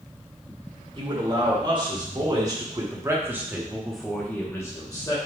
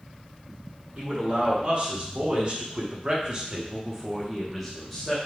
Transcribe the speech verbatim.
He would allow us as boys to quit the breakfast table before he had risen and stepped